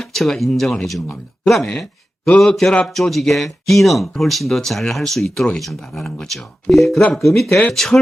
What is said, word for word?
학처가 인정을 해주는 겁니다. 그 다음에 그 결합 조직의 기능 훨씬 더 잘 할 수 있도록 해준다라는 거죠. 예, 그 다음에 그 밑에 철